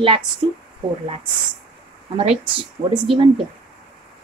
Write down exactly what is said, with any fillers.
lakhs to four lakhs. Am I right? What is given here?